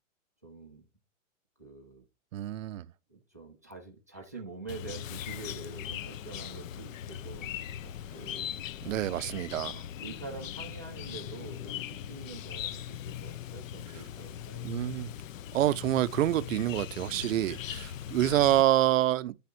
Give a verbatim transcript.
좀 그 음. 좀 자신 자신 몸에 대한 지식에 대해서 좀 발전한 것도 있었고 그 네 맞습니다. 의사랑 상의하는데도 좀 힘든 경우가 있을 것 같아요 저는 개인적으로. 음. 어 정말 그런 것도 있는 것 같아요. 확실히 의사